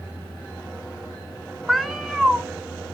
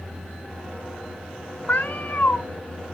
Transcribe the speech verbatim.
(no speech)